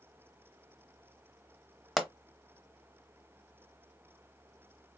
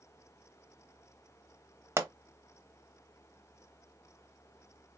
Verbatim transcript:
(no speech)